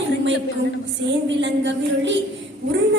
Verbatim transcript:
உரிமைக்கும் சேன் விளங்க விருளி உருண